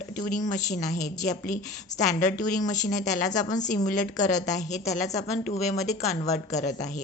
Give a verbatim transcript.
Turing machine आहे, जी आपली standard Turing machine आहे त्यालाच आपण सिम्युलेट करत आहे, त्यालाच आपण टू वेमध्ये कन्वर्ट करत आहे.